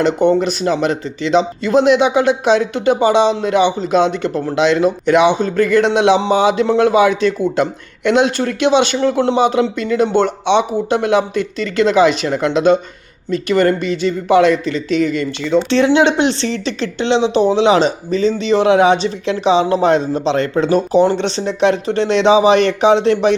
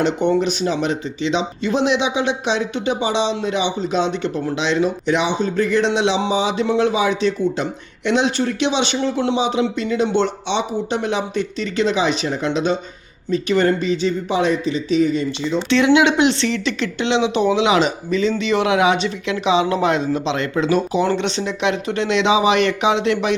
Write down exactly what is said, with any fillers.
കോൺഗ്രസിന് അമരത്തെത്തിയത്. യുവ നേതാക്കളുടെ കരുത്തുറ്റ പട അന്ന് രാഹുൽ ഗാന്ധിക്കൊപ്പം ഉണ്ടായിരുന്നു. രാഹുൽ ബ്രിഗേഡ് എന്നെല്ലാം മാധ്യമങ്ങൾ വാഴ്ത്തിയ കൂട്ടം എന്നാൽ ചുരുക്കിയ വർഷങ്ങൾ കൊണ്ട് മാത്രം പിന്നിടുമ്പോൾ ആ കൂട്ടമെല്ലാം തെറ്റിയിരിക്കുന്ന കാഴ്ചയാണ് കണ്ടത്. മിക്കവരും ബി ജെ പി പാളയത്തിൽ എത്തിക്കുകയും ചെയ്തു. തിരഞ്ഞെടുപ്പിൽ സീറ്റ് കിട്ടില്ലെന്ന തോന്നലാണ് മിലിന്ദ് ദിയോറ രാജിവെക്കാൻ കാരണമായതെന്ന് പറയപ്പെടുന്നു. കോൺഗ്രസിന്റെ കരുത്തുറ്റ നേതാവായി എക്കാലത്തെയും